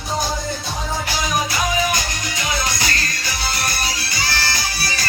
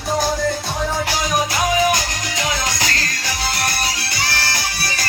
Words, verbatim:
(no speech)